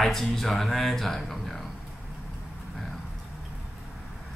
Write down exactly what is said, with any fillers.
大致上咧就係咁樣，係啊。